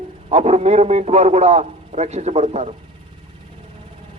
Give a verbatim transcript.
అప్పుడు మీరు మీ ఇంటి వారు కూడా రక్షించబడతారు.